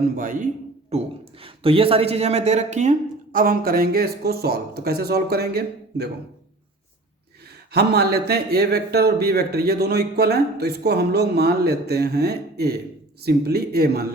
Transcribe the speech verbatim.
One by two. तो ये सारी चीज़ें हमें दे रखी हैं। अब हम करेंगे इसको सॉल्व। तो कैसे सॉल्व करेंगे, देखो हम मान लेते हैं ए वेक्टर और बी वेक्टर ये दोनों इक्वल हैं, तो इसको हम लोग मान लेते हैं ए, सिंपली ए मान लेते हैं।